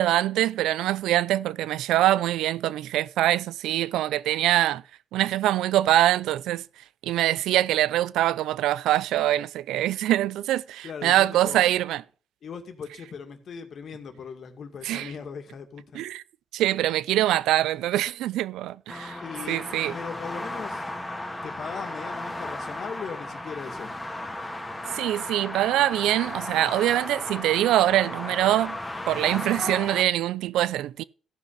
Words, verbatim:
antes, pero no me fui antes porque me llevaba muy bien con mi jefa, eso sí, como que tenía una jefa muy copada, entonces, y me decía que le re gustaba cómo trabajaba yo y no sé qué, ¿viste? Entonces Claro, me y vos daba cosa tipo, irme. y vos tipo, che, pero me estoy deprimiendo por la culpa de esta mierda, hija de puta. Che, pero me quiero matar, entonces, tipo, sí, Y, sí. pero por lo menos te pagaban medianamente razonable o ni siquiera eso. Sí, sí, pagaba bien, o sea, obviamente si te digo ahora el número, por la inflación no tiene ningún tipo de sentido.